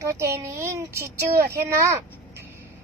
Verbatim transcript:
ตัวเจนี้ชิจื้อเท่านั้น